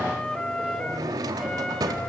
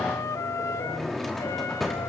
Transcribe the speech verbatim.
(no speech)